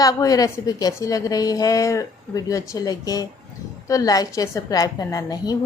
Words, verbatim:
आपको ये रेसिपी कैसी लग रही है, वीडियो अच्छे लगे तो लाइक शेयर सब्सक्राइब करना नहीं